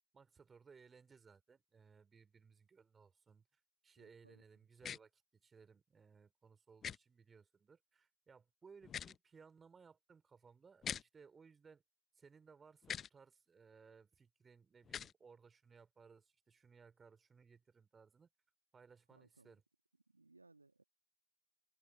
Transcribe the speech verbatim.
Maksat orada eğlence zaten. Ee, birbirimizin gönlü olsun. İşte eğlenelim, güzel vakit geçirelim e, konusu olduğu için biliyorsundur. Ya böyle bir planlama yaptım kafamda. İşte o yüzden senin de varsa bu tarz e, fikrin, ne bileyim, orada şunu yaparız, işte şunu yakarız, şunu getiririm tarzını paylaşmanı isterim. Yani